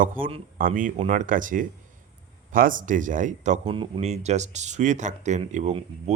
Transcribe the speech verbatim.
তখন আমি ওনার কাছে ফার্স্ট ডে যাই, তখন উনি জাস্ট শুয়ে থাকতেন এবং